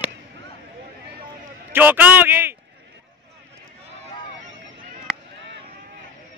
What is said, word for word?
चौका हो गई।